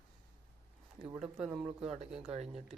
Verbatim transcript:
ഇവിടെ ഇപ്പോൾ നമ്മൾക്ക് അടയ്ക്കാൻ കഴിഞ്ഞിട്ടില്ല.